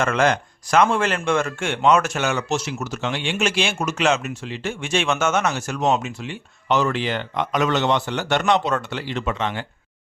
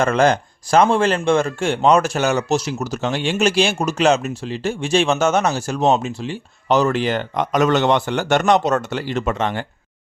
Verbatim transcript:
தரல, சாமுவேல் என்பவருக்கு மாவட்ட செயலாளர் போஸ்டிங் கொடுத்துருக்காங்க, எங்களுக்கு ஏன் கொடுக்கல அப்படின்னு சொல்லிட்டு விஜய் வந்தால் தான் நாங்கள் செல்வோம் அப்படின்னு சொல்லி அவருடைய அலுவலக வாசலில் தர்ணா போராட்டத்தில் ஈடுபடுறாங்க.